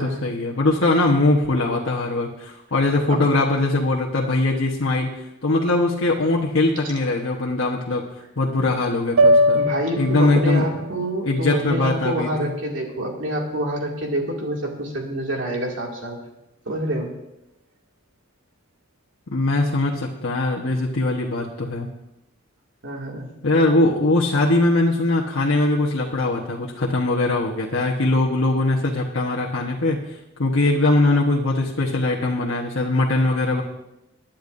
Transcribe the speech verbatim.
सही है, बट उसका ना मुंह फूला हुआ था हर वक्त। और जैसे फोटोग्राफर जैसे बोल रहा था भैया जी स्माइल, तो मतलब उसके ओंठ हिल तक नहीं रहे थे, वो बंदा मतलब बहुत बुरा हाल हो गया था उसका। भाई तुम एकदम अपने आप को एकदम तुम इज्जत पे अपने आप बात आ को गई वहां थी। रख के देखो, अपने आप को वहां रख के देखो, तुम्हें सब कुछ सब नजर आएगा साफ साफ। समझ रहे हो? मैं समझ सकता हूँ यार, बेइज्जती वाली बात तो है। हाँ हाँ। यार वो वो शादी में मैंने सुना खाने में भी कुछ लफड़ा हुआ था, कुछ खत्म वगैरह हो गया था कि लोग लोगों ने ऐसा झपटा मारा खाने पे, क्योंकि एकदम उन्होंने कुछ बहुत स्पेशल आइटम बनाया था, शायद मटन वगैरह।